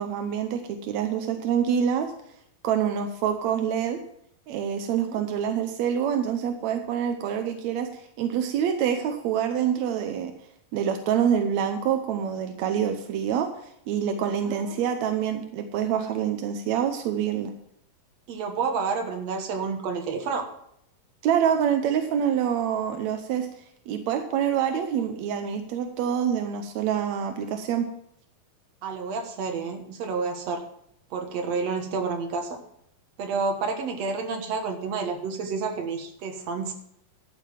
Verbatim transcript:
los ambientes que quieras luces tranquilas con unos focos L E D. Eh, eso los controlas del celu, entonces puedes poner el color que quieras. Inclusive te deja jugar dentro de, de los tonos del blanco, como del cálido al frío, y le, con la intensidad también le puedes bajar la intensidad o subirla. ¿Y lo puedo apagar o prender según con el teléfono? Claro, con el teléfono lo, lo haces y puedes poner varios y, y administrar todos de una sola aplicación. Ah, lo voy a hacer, ¿eh? Eso lo voy a hacer, porque re lo necesito para mi casa. Pero para que me quedé reenganchada con el tema de las luces esas que me dijiste, Sans.